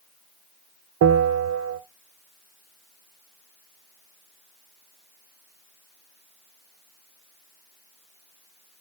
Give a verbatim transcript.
(no speech)